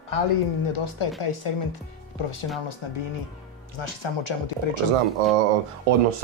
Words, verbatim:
ali im nedostaje taj segment profesionalnost na bini. Znaš i samo o čemu ti pričam? Znam, odnos